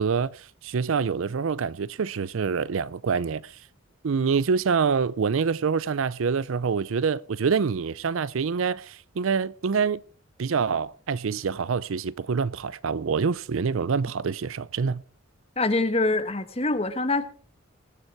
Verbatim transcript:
和学校有的时候感觉确实是两个观念。你就像我那个时候上大学的时候，我觉得，我觉得你上大学应该应该应该比较爱学习，好好学习，不会乱跑，是吧？我就属于那种乱跑的学生，真的。感觉就是，哎，其实我上大